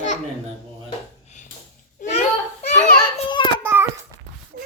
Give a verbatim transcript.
Ano na po?